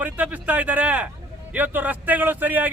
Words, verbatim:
ಪರಿತಪಿಸ್ತಾ ಇದ್ದಾರೆ. ಇವತ್ತು ರಸ್ತೆಗಳು ಸರಿಯಾಗಿ